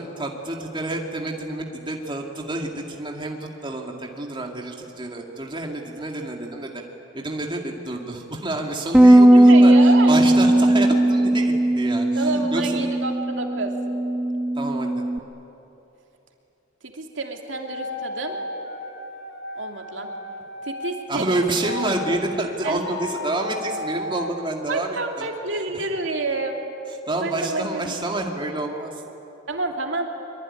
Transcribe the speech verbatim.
Tatlı titrere hep demetini dide tanıttı da hiddetinden hem tut dalına takıl duran diriltikçeğini öttürdü hem de didine dinle dedim dede. Dedim dede dedi durdu. Buna abi sonu iyi okudum da başta hata yaptım diye gitti yani. Tamam bundan Yoksa... yedi nokta dokuz. Tamam anne. Titiz temiz tendürüst tadım. Olmadı lan. Titiz temiz. Abi öyle bir şey mi var diye de olmadıysa devam edeceksin. Benim de olmadı ben devam ettim. Tamam baştan başlama böyle olmaz. Tamam tamam.